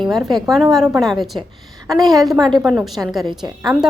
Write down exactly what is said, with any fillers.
ઘણીવાર ફેંકવાનો વારો પણ આવે છે અને હેલ્થ માટે પણ નુકસાન કરે છે. આમ